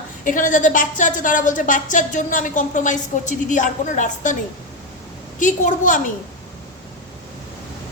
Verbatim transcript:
এখানে যাদের বাচ্চা আছে তারা বলছে বাচ্চার জন্য আমি কম্প্রোমাইজ করছি দিদি, আর কোনো রাস্তা নেই, কি করব আমি?